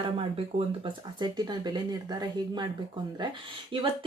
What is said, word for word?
ಮಾಡಬೇಕು, ಒಂದು ಬಸ್ ಆ ಸೆಟ್ಟಿನ ಬೆಲೆ ನಿರ್ಧಾರ ಹೇಗೆ ಮಾಡಬೇಕು ಅಂದರೆ ಇವತ್ತು